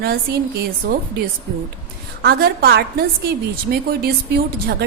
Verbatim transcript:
Partners in case of dispute. अगर partners के बीच में कोई डिस्प्यूट झगड़ा